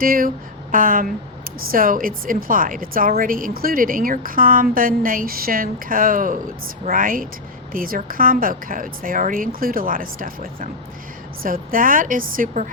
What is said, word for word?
do. Um, so it's implied. It's already included in your combination codes, right? These are combo codes. They already include a lot of stuff with them. So that is super